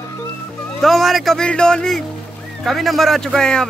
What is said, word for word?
तो हमारे कपिल डॉन भी का भी नंबर आ चुका है यहाँ पे।